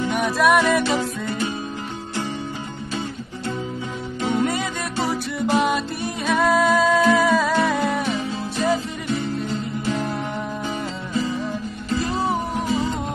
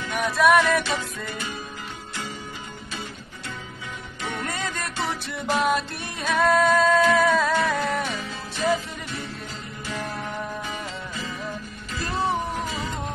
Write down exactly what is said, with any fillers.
ना जाने कब से उम्मीद कुछ बाकी है, मुझे फिर भी तेरी याद क्यों